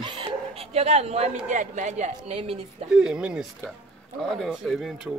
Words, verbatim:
Joga mwami Gerard Maja na minister. Eh minister. I don't even to